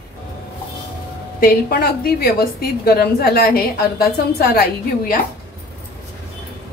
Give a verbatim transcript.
तेल पण अगदी व्यवस्थित गरम झालं आहे. अर्धा चमचा राई घेऊया.